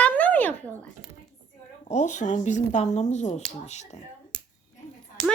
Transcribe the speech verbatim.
Damla mı yapıyorlar? Olsun, bizim damlamız olsun işte.